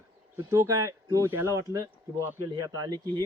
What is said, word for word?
तर तो काय तो त्याला वाटलं की बाबा आपल्याला हे आता आले की हे